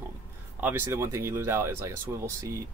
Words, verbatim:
home. Obviously, the one thing you lose out is like a swivel seat,